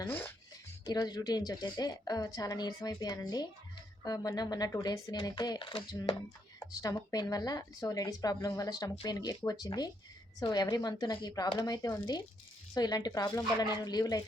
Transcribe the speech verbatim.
ఈరోజు డ్యూటీ నుంచి వచ్చైతే చాలా నీరసం అయిపోయానండి. మొన్న మొన్న టూ డేస్ నేనైతే కొంచెం స్టమక్ పెయిన్ వల్ల, సో లేడీస్ ప్రాబ్లం వల్ల స్టమక్ పెయిన్ ఎక్కువ వచ్చింది. సో ఎవ్రీ మంత్ నాకు ఈ ప్రాబ్లం అయితే ఉంది. సో ఇలాంటి ప్రాబ్లం వల్ల నేను లీవ్లు అయితే